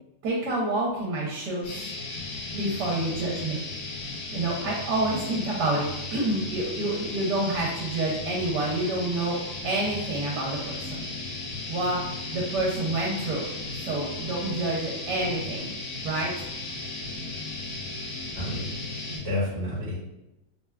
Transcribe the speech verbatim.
Take a walk in my shoes before you judge me. You know, I always think about it. you, you, you don't have to judge anyone. You don't know anything about the person, what the person went through. So don't judge anything, right? Definitely.